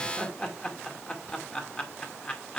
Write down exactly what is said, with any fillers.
(no speech)